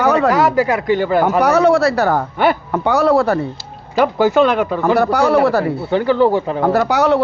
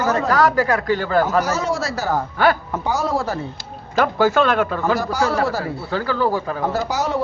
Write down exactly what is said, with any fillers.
का बेकार कइले बड़ा हम पागल होता तारा हां हम पागल होता नहीं तब कैसा लगा तारा पागल होता नहीं उसन के लोग होता हम पागल